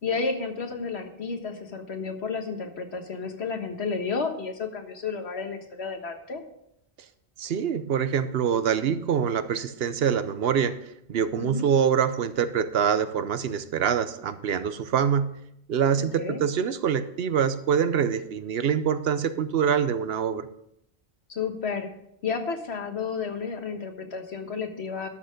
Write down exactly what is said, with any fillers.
Y hay ejemplos donde el artista se sorprendió por las interpretaciones que la gente le dio y eso cambió su lugar en la historia del arte. Sí, por ejemplo, Dalí con la persistencia de la memoria vio cómo su Ujú. obra fue interpretada de formas inesperadas, ampliando su fama. Las Ok. interpretaciones colectivas pueden redefinir la importancia cultural de una obra. Súper. ¿Y ha pasado de una reinterpretación colectiva